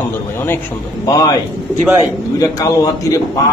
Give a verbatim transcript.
সুন্দর ভাই, অনেক সুন্দর ভাই। জি ভাই, দুইটা কালো হাতিরে পা